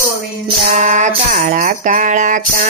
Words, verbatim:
गोविंदा काळा काळा का